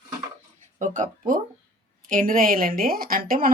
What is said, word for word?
ఒక కప్పు ఎండు రొయ్యలండి. అంటే మనం